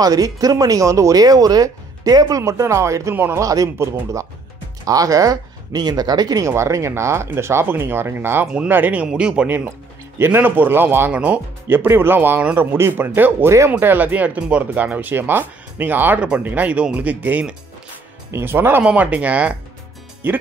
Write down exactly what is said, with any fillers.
மாதிரி திரும்ப நீங்கள் வந்து ஒரே ஒரு டேபிள் மட்டும் நான் எடுத்துன்னு போனாலும் அதே முப்பது பவுண்டு தான். ஆக நீங்கள் இந்த கடைக்கு நீங்கள் வர்றீங்கன்னா, இந்த ஷாப்புக்கு நீங்கள் வர்றீங்கன்னா முன்னாடியே நீங்கள் முடிவு பண்ணிடணும் என்னென்ன பொருள்லாம் வாங்கணும், எப்படி இப்படிலாம் வாங்கணுன்ற முடிவு பண்ணிட்டு ஒரே முட்டை எல்லாத்தையும் எடுத்துன்னு போகிறதுக்கான விஷயமா நீங்கள் ஆர்டர் பண்ணிட்டீங்கன்னா இது உங்களுக்கு கெயின். நீங்கள் சொன்னால் நம்ப மாட்டீங்க,